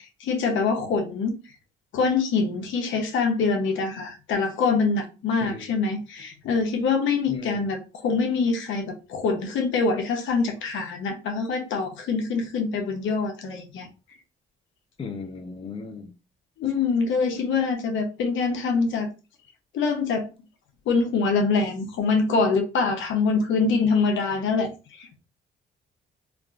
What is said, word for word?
ที่จะแบบว่าขนก้อนหินที่ใช้สร้างพีระมิดอะค่ะแต่ละก้อนมันหนักมาอืมกใช่ไหมเออคิดว่าไม่มีอืมการแบบคงไม่มีใครแบบขนขึ้นไปไหวถ้าสร้างจากฐานอะแล้วค่อยๆต่อขึ้นขึ้นขึ้นไปบนยอดอะไรอย่างเงี้ยอืมอืมก็เลยคิดว่าอาจจะแบบเป็นการทำจากเริ่มจากบนหัวแหลมๆของมันก่อนหรือเปล่าทำบนพื้นดินธรรมดานั่นแหละ